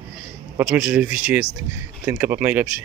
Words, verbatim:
Zobaczmy, czy rzeczywiście jest ten kebab najlepszy.